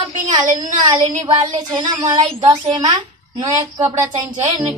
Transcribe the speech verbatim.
Shopping हालेन हालेनी बालले छैन मलाई दशैंमा नयाँ कपडा चाहिन्छ है।